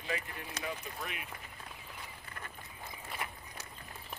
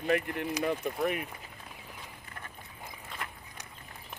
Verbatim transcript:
Make it in enough to breathe.